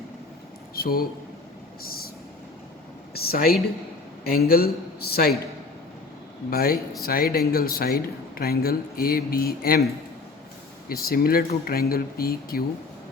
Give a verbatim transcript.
So side angle side by side angle side triangle A B M is similar to triangle P Q